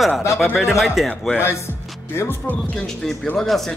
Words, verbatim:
Dá, dá pra perder mais tempo, é. Mas pelos produtos que a gente tem, pelo H sete